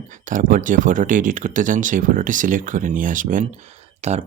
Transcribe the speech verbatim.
তারপর যে ফটোটি এডিট করতে চান সেই ফটোটি সিলেক্ট করে নিয়ে আসবেন। তারপর